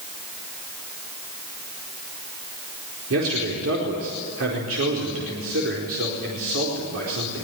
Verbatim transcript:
Yesterday, Douglas, having chosen to consider himself insulted by something